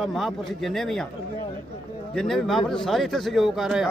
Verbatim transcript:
महापुरुष जिन्ने भी आ जिन्ने भी महापुरुष सारे इत्थे सहयोग कर रहे हैं